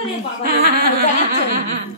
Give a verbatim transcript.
বাবা